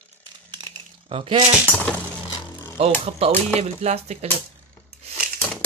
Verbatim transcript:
اوكي. او خبطة قوية بالبلاستيك اجت.